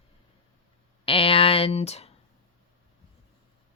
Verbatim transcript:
And